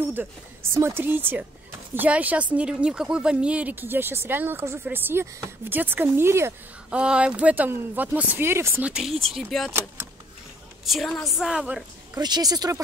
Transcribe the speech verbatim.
Чудо. Смотрите, я сейчас ни, ни в какой в Америке, я сейчас реально нахожусь в России, в детском мире, э, в этом, в атмосфере. Смотрите, ребята, тираннозавр. Короче, я с сестрой пошла.